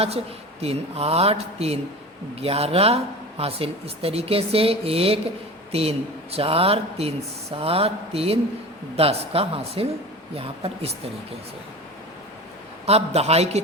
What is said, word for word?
पाँच, तीन आठ, तीन ग्यारह हासिल। इस तरीके से एक, तीन चार, तीन सात, तीन दस का हासिल यहाँ पर इस तरीके से। अब दहाई की